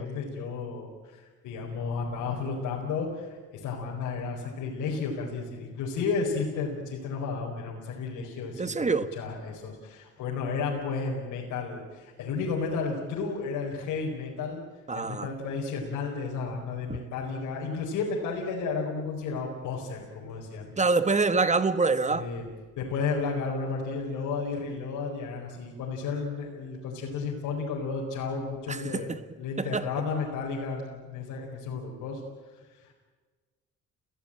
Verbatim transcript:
donde yo, digamos, andaba flotando, esa banda era sacrilegio, casi decir. Inclusive existen, existen los Vagabond, era un sacrilegio. ¿En serio? Esos, porque no era pues metal, el único metal true era el heavy metal, ah. el metal tradicional de esa banda de Metallica. Inclusive Metallica ya era como considerado poser, como decían. Claro, después de Black Album por ahí, ¿verdad? Eh, después de Black Album, a partir de Load y Reload, ya era así. Cuando hicieron el, el concierto sinfónico, luego chao, muchos le, le enterraron a Metallica en, esa, en esos grupos.